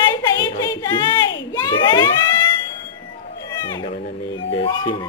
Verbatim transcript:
Sa H H I! Yay! Ang laki na ni Dexim eh.